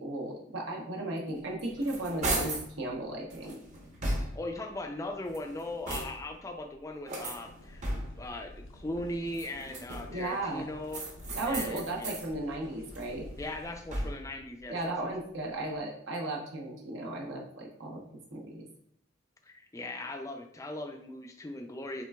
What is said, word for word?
old. What, I, what am I thinking? I'm thinking of one with Bruce Campbell, I think. Oh, you talking about another one? No, uh, I'm talking about the one with uh, uh, Clooney and uh, Tarantino. Yeah. That one's old. That's like from the nineties, right? Yeah, that's one from the nineties. Yeah, yeah, that one's good. I love, I love Tarantino. I love like all of his movies. Yeah, I love it. I love his movies too. And Gloria